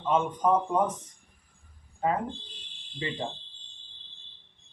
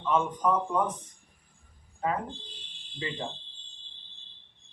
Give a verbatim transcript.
alpha plus and beta.